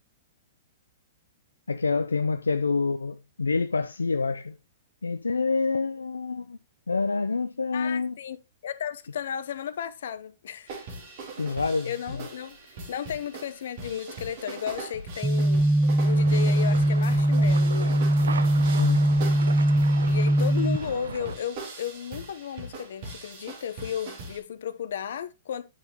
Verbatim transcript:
Aquela, tem uma que é do dele com a Cia, eu acho. It's a- Ah, sim. Eu tava escutando ela semana passada. Tem Eu várias. não, não, não tenho muito conhecimento de música eletrônica, igual eu sei que tem um, um D J aí, eu acho que é Marshmello o nome. E aí todo mundo ouve. Eu, eu, eu nunca vi uma música dele, você acredita? Eu fui, ouvir, eu fui procurar. Quando